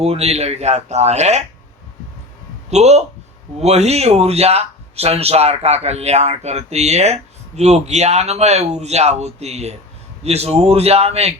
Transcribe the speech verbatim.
होने लग जाता है तो वही ऊर्जा संसार का कल्याण करती है, जो ज्ञानमय ऊर्जा होती है। जिस ऊर्जा में